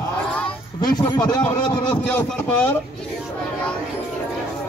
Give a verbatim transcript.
विश्व पर्यावरण दिवस के अवसर पर